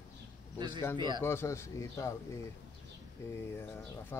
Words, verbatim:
buscando cosas y tal. Y, y uh, la